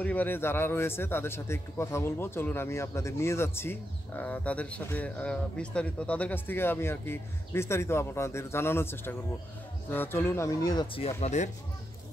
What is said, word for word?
পরিবারে যারা রয়েছে তাদের সাথে একটু কথা বলবো, চলুন আমি আপনাদের নিয়ে যাচ্ছি তাদের সাথে বিস্তারিত, তাদের কাছ থেকে আমি আর কি বিস্তারিত আপনাদের জানানোর চেষ্টা করব। চলুন আমি নিয়ে যাচ্ছি আপনাদের।